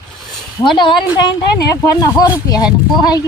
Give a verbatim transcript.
મોઢા વારીને થાય ને એક ભરના સો રૂપિયા હે પોહાઈ